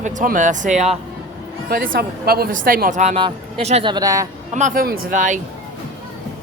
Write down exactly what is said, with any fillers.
Tom Mercer here, but this time, but with a Stay Mod timer. This show's over there. I'm not filming today.